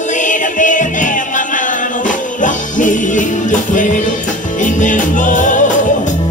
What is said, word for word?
Little bit of my mind, rock me in the cradle, and then more.